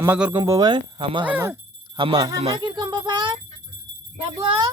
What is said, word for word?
Hama kau kembawa? Hama, hama, hama, hama. Hama kau kembawa? Babu.